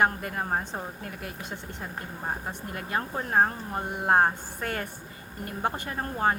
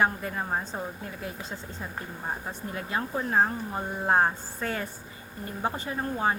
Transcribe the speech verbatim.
lang din naman. So, nilagay ko siya sa isang timba. Tapos, nilagyan ko ng molasses. Inimba ko siya ng one